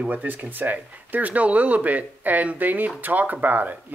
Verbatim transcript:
what this can say. There's no Lilibet, and they need to talk about it.